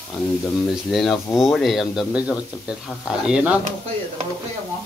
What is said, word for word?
هندمس لنا فول، هي مدمسة بس بتضحك علينا.